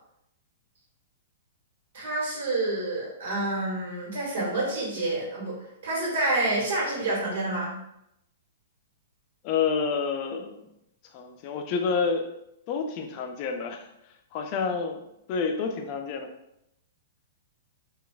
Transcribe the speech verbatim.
它是嗯，在什么季节？呃，不，它是在夏季比较常见的吗？呃，常见，我觉得都挺常见的，好像对，都挺常见的。